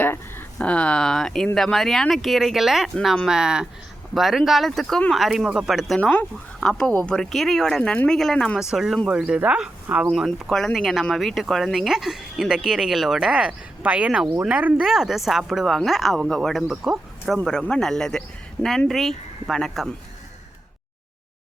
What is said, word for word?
இந்த மாதிரியான கீரைகளை நம்ம வருங்காலத்துக்கும் அறிமுகப்படுத்தணும். அப்போ ஒவ்வொரு கீரையோட நன்மைகளை நம்ம சொல்லும் பொழுது தான் அவங்க வந்து குழந்தைங்க, நம்ம வீட்டு குழந்தைங்க இந்த கீரைகளோட பயனை உணர்ந்து அதை சாப்பிடுவாங்க. அவங்க உடம்புக்கும் ரொம்ப ரொம்ப நல்லது. நன்றி, வணக்கம்.